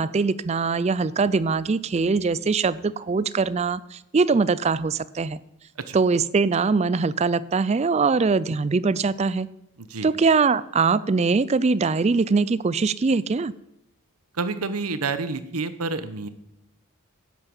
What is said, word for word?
बातें लिखना या हल्का दिमागी खेल जैसे शब्द खोज करना, ये तो मददगार हो सकते हैं। अच्छा। तो इससे ना मन हल्का लगता है और ध्यान भी बढ़ जाता है। जी। तो क्या आपने कभी डायरी लिखने की कोशिश की है क्या? कभी-कभी डायरी लिखी है पर नियमित